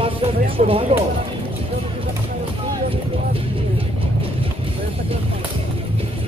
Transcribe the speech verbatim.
Tobago.